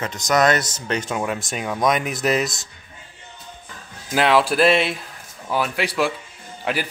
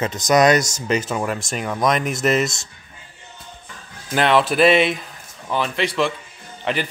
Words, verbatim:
cut to size based on what I'm seeing online these days. Now today on Facebook, I did